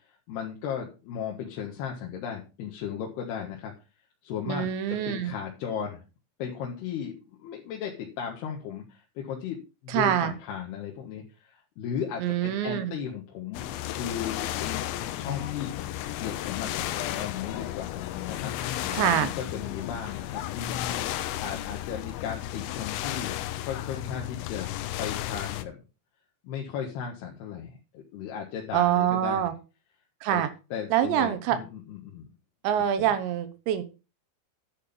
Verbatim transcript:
มันก็มองเป็นเชิงสร้างสรรค์ก็ได้ เป็นเชิงลบก็ได้นะครับ ส่วนอืมากจะเป็นขาม จร เป็นคนที่ไม่ ไม่ได้ติดตามช่องผม เป็นคนที่คดู่ะ ผ่าน ๆ อะไรพวกนี้ หรืออาอืจจะเป็น Anti ม ของผม คือเป็นช่องที่เกลียดผมอะ เอาอย่างงี้ดีกว่านะครับ ค่อันนี้ะ ก็จะมีบ้างนะครับ อาจ อาจจะมีการติชมที่ค่อน ค่อนข้างที่จะไปทางแบบไม่ค่อยสร้างสรรค์เท่าไร หรือ หรืออาจจะดอ๋่าอ เลยก็ได้ คแต่ ่ะ แต่ส่วนใหญแล้วอย่่ าง ค อืม ๆ ๆ ๆ เอ่อ ครับผม อย่างสิ่ง